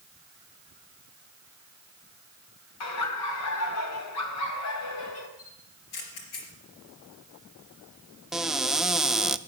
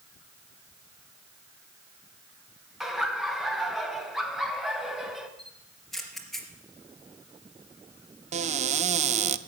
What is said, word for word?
(no speech)